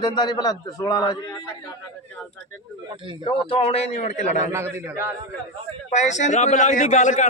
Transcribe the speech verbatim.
ਦਿੰਦਾ ਨਹੀਂ ਭਲਾ सोलह ਲਾ ਜੀ ਠੀਕ ਹੈ ਉੱਥੋਂ ਆਉਣੇ ਨਹੀਂ ਮੁੜ ਕੇ ਲੜਾ ਨਗਦੀ ਲੈਣਾ ਪੈਸੇ ਰੱਬ ਲੱਗਦੀ ਗੱਲ ਕਰ